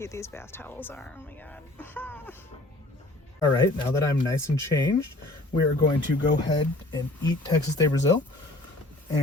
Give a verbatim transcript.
These bath towels are, oh my god. All right, now that I'm nice and changed, we are going to go ahead and eat Texas de Brazil.